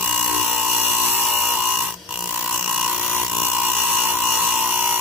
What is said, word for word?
(no speech)